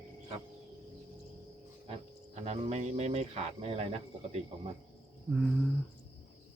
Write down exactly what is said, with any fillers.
ครับอันนั้นไม่ไม่ไม่ขาดไม่อะไรนะปกติของมันอืม